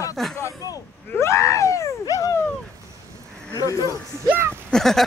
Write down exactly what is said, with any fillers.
Yeah.